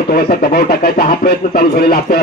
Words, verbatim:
थोडासा दबाव टाकायचा हा प्रयत्न चालू झालेला आपल्याला